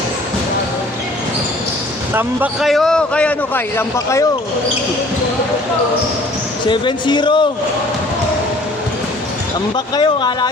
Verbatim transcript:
Tambak kayo, kaya ano kay? Tambak kayo. seven zero. Tambak kayo, ala